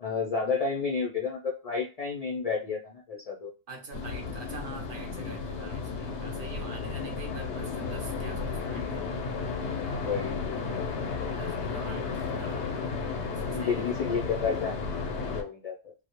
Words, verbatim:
अ, ज्यादा टाइम भी नहीं रुके थे, मतलब फ्लाइट का ही मेन बैठ गया था ना खर्चा तो। अच्छा फ्लाइट का, अच्छा हाँ फ्लाइट से कट था इस टाइम का, सही है, मान लेते नहीं कहीं दस दस के आसपास का बैठ गया होगा। हाँ वही। दस भी तो मान लो, चलो सही है। दिल्ली से ये पता क्या, हो ही जाता है।